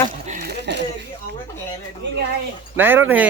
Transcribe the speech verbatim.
นี่ไงไหนรถแห่